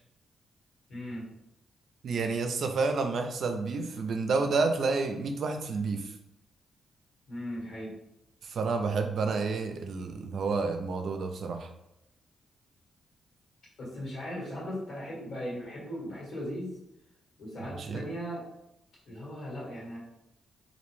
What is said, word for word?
امم. يعني يسطا فاهم لما يحصل بيف بين ده وده تلاقي مية واحد في البيف. امم. دي حقيقة. فانا بحب انا ايه اللي هو الموضوع ده بصراحة. بس مش عارف ساعات، بس بحب يعني بحبه، بحسه لذيذ. وساعات ماشي. تانية اللي هو لا يعني،